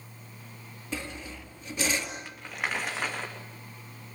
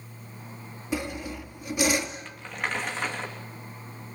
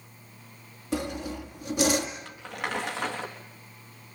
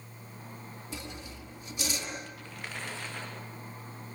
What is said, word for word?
(no speech)